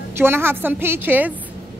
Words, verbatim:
Do you want to have some peaches?